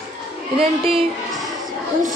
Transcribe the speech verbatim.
ఇదేంటి